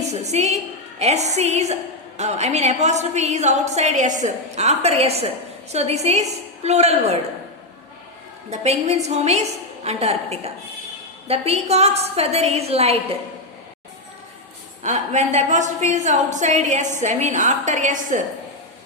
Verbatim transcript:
See, S is, uh, I mean apostrophe is outside S, after S. So this is plural word. The penguin's home is Antarctica. The peacock's feather is light. Uh, when the apostrophe is outside S, I mean after S,